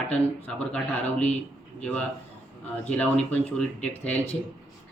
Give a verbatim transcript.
પાટણ સાબરકાંઠા અરવલી જેવા જિલ્લાઓની પણ ચોરી ડિટેક્ટ થયેલ છે।